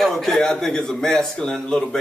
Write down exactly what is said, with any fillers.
Okay, I think it's a masculine little baby.